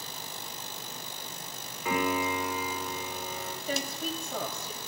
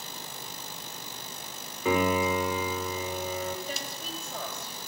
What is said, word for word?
Then sweet sauce.